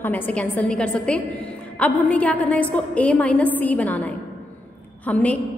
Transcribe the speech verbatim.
हम ऐसे कैंसिल नहीं कर सकते। अब हमने क्या करना है, इसको a माइनस सी बनाना है। हमने